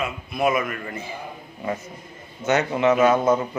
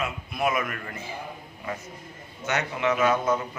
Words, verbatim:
মৌলানা মিরবানি। আচ্ছা, যাই হোক ওনারা আল্লাহর